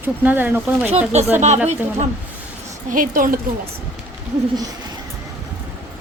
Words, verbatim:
चुकना जरा नको ना. हे तोंडात घालास.